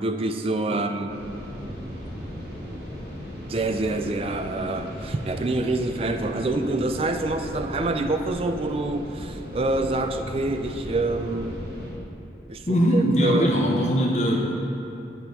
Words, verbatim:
Wirklich so ähm, sehr, sehr, sehr, äh, ja, bin ich ein riesen Fan von. Also und, und das heißt, du machst es dann einmal die Woche so, wo du äh, sagst, okay, ich, ähm, ich suche. Ja, genau, am Wochenende